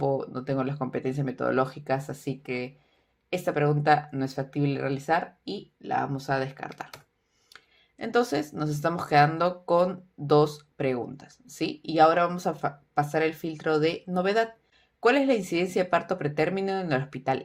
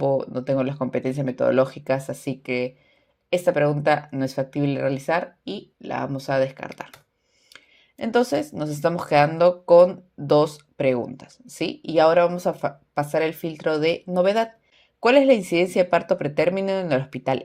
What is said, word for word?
tiempo, no tengo las competencias metodológicas, así que esta pregunta no es factible realizar y la vamos a descartar. Entonces nos estamos quedando con dos preguntas, ¿sí? Y ahora vamos a pasar el filtro de novedad. ¿Cuál es la incidencia de parto pretérmino en el hospital